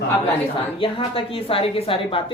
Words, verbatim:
अफगानिस्तान। यहाँ तक ये सारे के सारे बातें